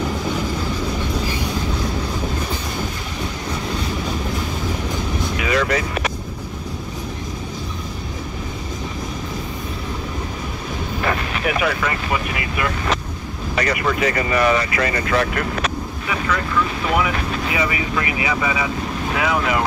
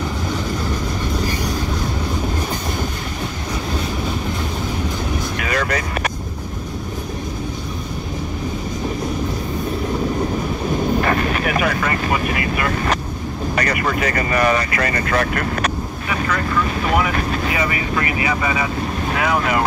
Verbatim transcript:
You there, mate? Yeah, sorry, Frank. What do you need, sir? I guess we're taking uh, that train and track two. That's correct, Cruise the one. Yeah, he's bringing the outbound out now. No.